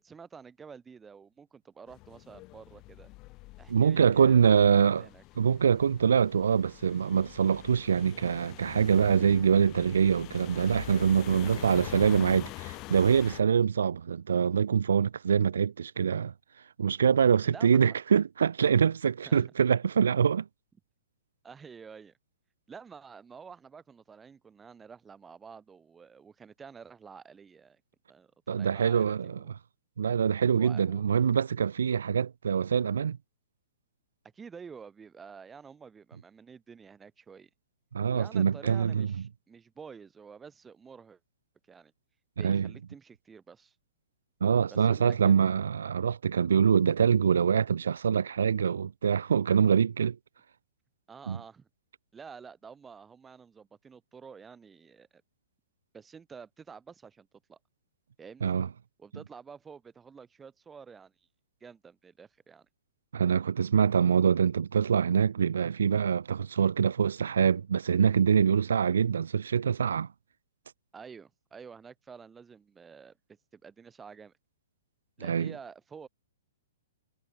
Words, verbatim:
سمعت عن الجبل دي ده، وممكن تبقى رحت مثلا مرة كده. احكي ممكن لي اكون ايه الدنيا آه، هناك. ممكن اكون طلعت اه بس ما ما تسلقتوش يعني ك... كحاجه بقى زي الجبال الثلجيه والكلام ده. لا احنا كنا كنا بنطلع على سلالم عادي. لو هي بالسلالم صعبه ده انت الله يكون في عونك زي ما تعبتش كده. المشكله بقى لو سبت لا ما انا ايدك هتلاقي نفسك في في الهوا في الهوا. ايوه ايوه. لا ما ما هو احنا بقى كنا طالعين، كنا يعني رحلة مع بعض و... وكانت يعني رحلة عائلية، كنا ده ده طالعين حلو. عائلتي و... لا ده ده حلو جدا. و... المهم بس كان في حاجات وسائل امان. اكيد ايوه، بيبقى يعني هما بيبقى مأمنين الدنيا هناك شويه. اه اصل ويعني الطريق المكان يعني مش مش بايظ، هو بس مرهق يعني، ايوه. بيخليك تمشي كتير بس. اه اصل بس انا ساعات هناك لما جميل. رحت كان بيقولوا ده تلج ولو وقعت مش هيحصل لك حاجه وبتاع وكلام غريب كده. اه اه. لا لا، ده هما هما يعني مظبطين الطرق يعني، بس انت بتتعب بس عشان تطلع، فاهمني. اه وبتطلع بقى فوق، بتاخد لك شويه صور يعني جامده من الاخر يعني. انا كنت سمعت عن الموضوع ده. انت بتطلع هناك بيبقى فيه بقى بتاخد صور كده فوق السحاب. بس هناك الدنيا بيقولوا ساقعة جدا صيف شتاء ساقعة. ايوه ايوه، هناك فعلا لازم آه، بتبقى الدنيا ساعه جامد. لا ايوه. هي فوق